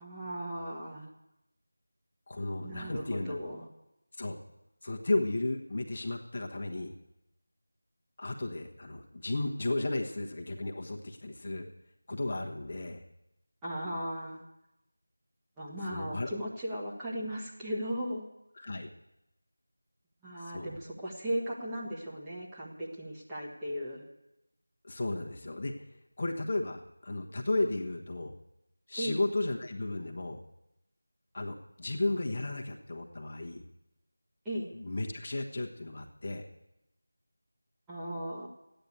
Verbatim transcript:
あこの、あ、なるほなんて言うんだろう。ど。そう、その手を緩めてしまったがために、後であの、尋常じゃないストレスが逆に襲ってきたりすることがあるんで、ああ、ままあ、おそのばら気持ちはわかりますけど、はい、ああ、でもそそこは性格なんでしょうね、完璧にしたいっていう。う、そうなんですよ。で、これ例えば、あの、例えで言うと、仕ええ、事じゃない部分でも、あの、自分がやらなきゃって思った場合、ええ。めちゃくちゃやっちゃうっていうのがあって、ああ。